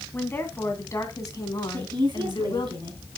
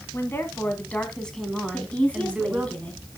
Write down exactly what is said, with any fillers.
When therefore the darkness came on, the easiest way to get it